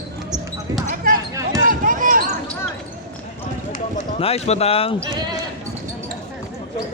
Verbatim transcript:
Nice, Batang.